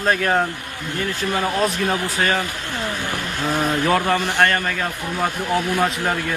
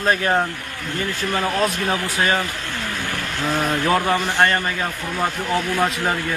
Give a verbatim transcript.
Lagan, men uchun mana ozgina bo'lsa ham yordamini ayamagan hurmatli obunachilarga